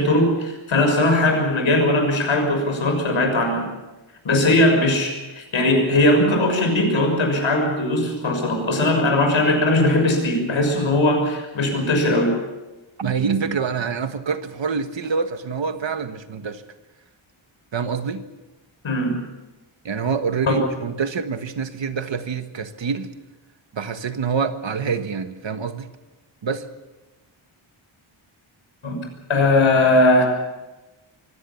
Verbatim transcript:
دول، فأنا الصراحة حابب المجال وأنا مش حابب الخسارات فبعدت عنها. بس هي مش يعني هي ممكن اوبشن ليك لو انت مش حابب تدوس في الخرسانات. اصل انا انا ما اعرفش انا أنا مش بحب ستيل، بحس ان هو مش منتشر قوي. ما هي دي الفكره بقى، انا انا فكرت في حوار الستيل دوت عشان هو فعلا مش منتشر. فاهم قصدي؟ امم يعني هو اوريدي مش طب منتشر، مفيش ناس كتير داخله فيه كستيل. فحسيت ان هو على الهادي يعني. فاهم قصدي؟ بس آه